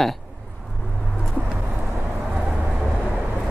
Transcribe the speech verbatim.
है।